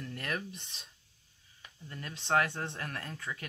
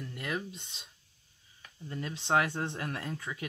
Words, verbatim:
nibs, the nib sizes, and the intricate